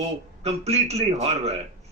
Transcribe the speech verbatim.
वो completely horror है।